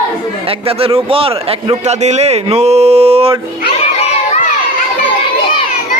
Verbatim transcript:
এক দাঁতের উপর এক টুকরা দিলে নুন।